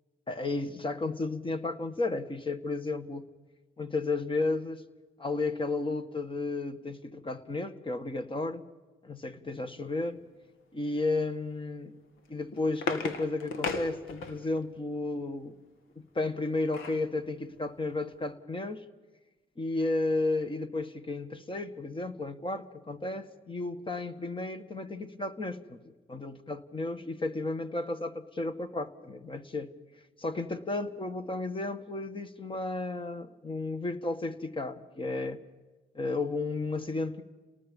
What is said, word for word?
Aí já aconteceu o que tinha para acontecer. É fixe, é, por exemplo, muitas das vezes há ali aquela luta de tens que ir trocar de pneus, porque é obrigatório, a não ser que esteja a chover, e, hum, e depois qualquer coisa que acontece, por exemplo, o que vem primeiro, ok, até tem que ir trocar de pneus, vai trocar de pneus, e, uh, e depois fica em terceiro, por exemplo, ou em quarto, que acontece, e o que está em primeiro também tem que ir trocar de pneus. Portanto, quando ele trocar de pneus, efetivamente vai passar para terceiro ou para quarto, também vai descer. Só que, entretanto, para botar um exemplo, existe uma, um Virtual Safety Car, que é, uh, houve um acidente